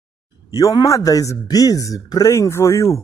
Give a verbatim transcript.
Your mother is busy praying for you.